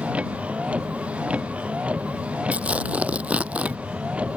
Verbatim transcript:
(no speech)